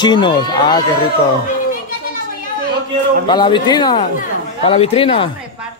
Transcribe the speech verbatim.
Chinos. Ah, qué rico. Para la vitrina. Para la vitrina.